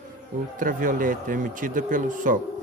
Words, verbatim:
ultravioleta emitida pelo Sol.